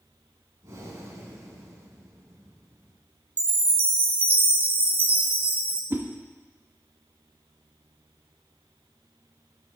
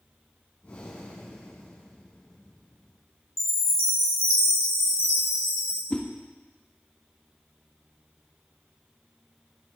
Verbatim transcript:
(no speech)